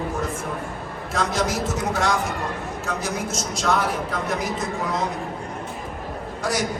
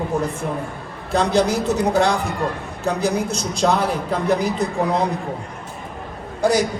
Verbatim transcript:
popolazione, cambiamento demografico, cambiamento sociale, cambiamento economico.